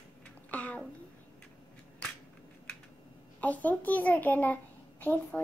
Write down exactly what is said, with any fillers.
Ow. I think these are gonna painfully